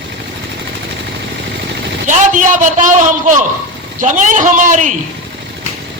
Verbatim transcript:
क्या दिया बताओ हमको? जमीन हमारी,